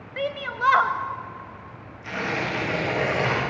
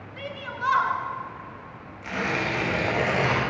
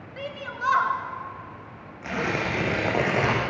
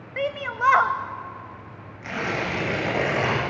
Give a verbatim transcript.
Leave me alone!